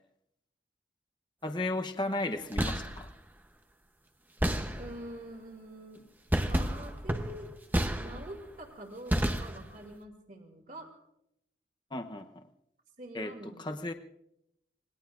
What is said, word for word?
風邪をひかないで済みましたか？うーん、風邪治ったかどうかは分かりませんが、うんうんうん。薬はえっと、飲んで風邪、